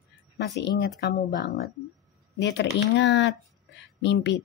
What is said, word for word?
masih ingat kamu banget. Dia teringat mimpi